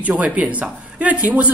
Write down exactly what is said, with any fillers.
就会变少，因为题目是